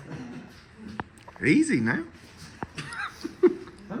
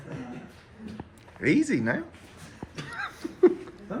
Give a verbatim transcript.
Easy now.